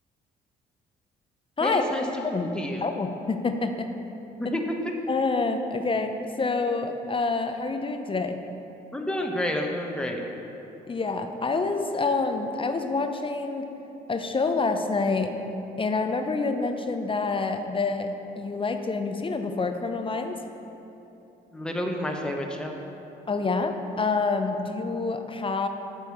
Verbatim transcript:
Hi. It's nice talking to you. Oh. Uh, okay. So, uh, how are you doing today? I'm doing great. I'm doing great. Yeah, I was um I was watching a show last night and I remember you had mentioned that that you liked it and you've seen it before, Criminal Minds? Literally my favorite show. Oh yeah? Um, do you have